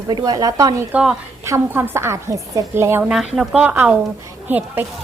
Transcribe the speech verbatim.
ไปด้วยแล้วตอนนี้ก็ทำความสะอาดเห็ดเสร็จแล้วนะแล้วก็เอาเห็ดไป